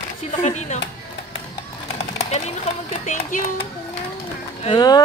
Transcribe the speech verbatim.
Sino kanino? Kanino ka magka-thank you?